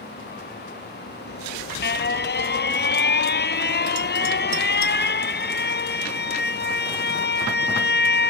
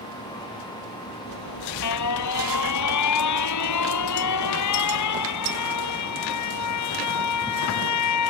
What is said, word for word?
(no speech)